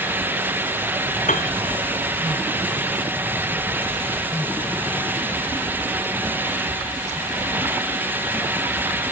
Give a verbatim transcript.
(no speech)